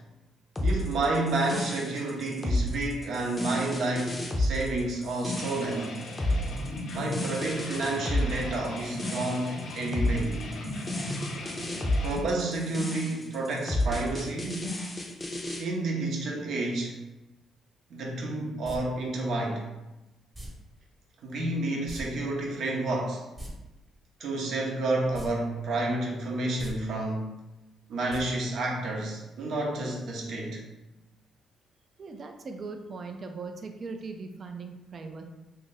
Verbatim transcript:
If my bank security is weak and my life savings are stolen, my private financial data is gone anyway. Robust security protects privacy. In the digital age, the two are intertwined. We need security frameworks to safeguard our private information from malicious actors, not just the state. Yeah, that's a good point about security defunding private.